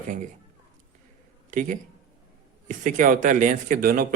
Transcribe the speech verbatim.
रखेंगे। ठीक है, इससे क्या होता है, लेंस के दोनों